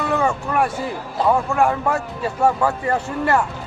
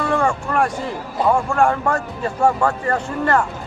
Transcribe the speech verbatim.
कोणाशी Avrupa Ahmet Islam Batı yaşında